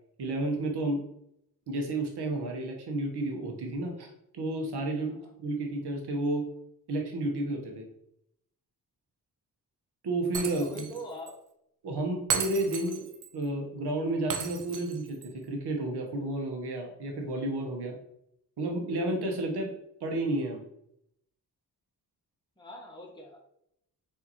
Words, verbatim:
Eleventh में तो जैसे उस टाइम हमारी इलेक्शन ड्यूटी होती थी ना, तो सारे जो स्कूल के टीचर्स थे वो इलेक्शन ड्यूटी पे होते थे। तो फिर वही तो आप तो हम पूरे दिन अ, ग्राउंड में जाते थे और पूरे दिन खेलते थे। क्रिकेट हो गया, फुटबॉल हो गया या फिर वॉलीबॉल हो गया। मतलब इलेवंथ तो ऐसा लगता है पढ़े ही नहीं है हम। हाँ, और क्या।